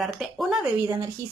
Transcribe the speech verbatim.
darte una bebida energizante